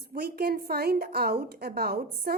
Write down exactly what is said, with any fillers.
we can find out about some